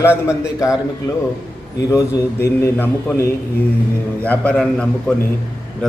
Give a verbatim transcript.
వేలాది మంది కార్మికులు ఈరోజు దీన్ని నమ్ముకొని ఈ వ్యాపారాన్ని నమ్ముకొని